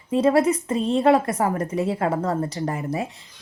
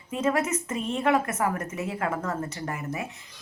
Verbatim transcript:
നിരവധി സ്ത്രീകളൊക്കെ സമരത്തിലേക്ക് കടന്നു വന്നിട്ടുണ്ടായിരുന്നേ.